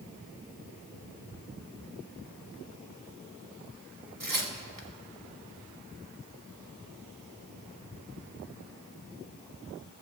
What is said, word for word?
(no speech)